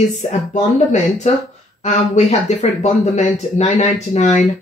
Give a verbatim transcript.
It's a bundamento. Um, we have different bundament, nine ninety-nine,